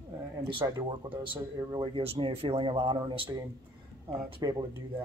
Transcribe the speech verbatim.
and decide to work with us. It, it really gives me a feeling of honor and esteem uh, to be able to do that.